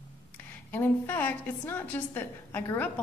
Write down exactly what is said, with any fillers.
And in fact, it's not just that I grew up